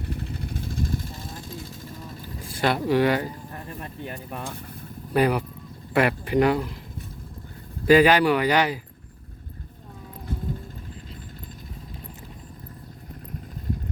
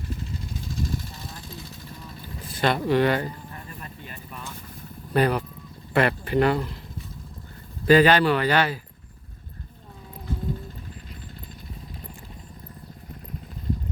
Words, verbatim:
สาวเอื้อยแม่บอกแบบพี่น้องเปียย้ายมือว่าย้าย